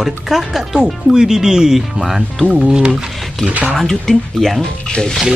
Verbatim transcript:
favorit kakak tuh. Widih, mantul. Kita lanjutin yang kecil